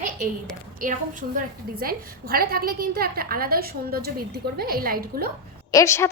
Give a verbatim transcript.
এই দেখো এরকম সুন্দর একটা ডিজাইন, ঘরে থাকলে কিন্তু একটা আলাদাই সৌন্দর্য বৃদ্ধি করবে এই লাইটগুলো। এর সাথে